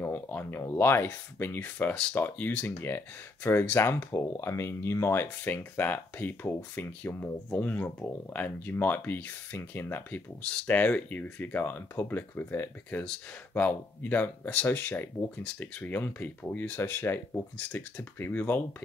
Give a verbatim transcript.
your, on your life when you first start using it. For example, I mean, you might think that people think you're more vulnerable, and you might be thinking that people stare at you if you go out in public with it because, well, you don't associate walking sticks with young people. You associate walking sticks typically with old people.